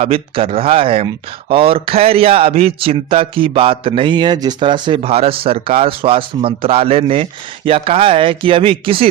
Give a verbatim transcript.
साबित कर रहा है। और खैर यह अभी चिंता की बात नहीं है। जिस तरह से भारत सरकार स्वास्थ्य मंत्रालय ने यह कहा है कि अभी किसी